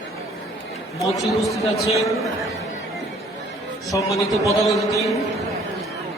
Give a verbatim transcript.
মঞ্চে উপস্থিত আছেন সম্মানিত প্রধান অতিথি